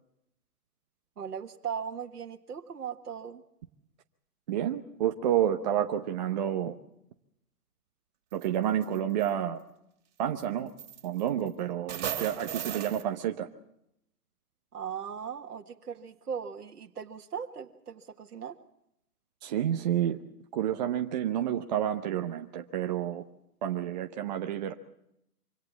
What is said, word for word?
Hola Gustavo, muy bien. ¿Y tú? ¿Cómo va todo? Bien, justo estaba cocinando lo que llaman en Colombia panza, ¿no? Mondongo, pero no sé, aquí se le llama panceta. Ah, oye, qué rico. ¿Y, y te gusta? ¿Te, te gusta cocinar? Sí, sí, curiosamente no me gustaba anteriormente, pero cuando llegué aquí a Madrid